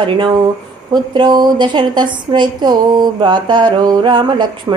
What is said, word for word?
पुत्रो दशरथस्मृतो भ्रातारो रामलक्ष्मण